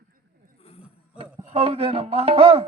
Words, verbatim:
ಹೌದೇನಮ್ಮ?